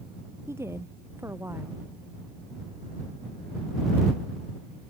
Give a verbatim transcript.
He did, for a while.